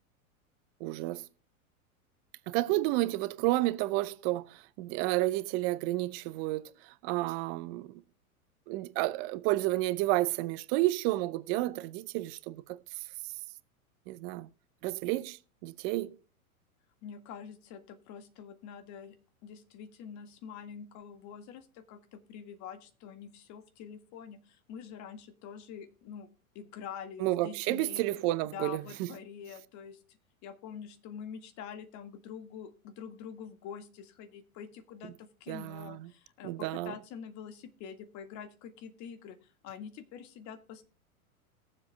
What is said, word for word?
Ужас. А как вы думаете, вот кроме того, что д э, родители ограничивают, ам, дь а, пользование девайсами, что еще могут делать родители, чтобы как-то с с не знаю, развлечь детей? Мне кажется, это просто вот надо действительно с маленького возраста как-то прививать, что не всё в телефоне. Мы же раньше тоже, ну, играли Мы с вообще без детьми, телефонов да, были. во дворе. То есть я помню, что мы мечтали там к другу к друг другу в гости сходить, пойти куда-то в кино, Да, э, да. покататься на велосипеде, поиграть в какие-то игры. А они теперь сидят пос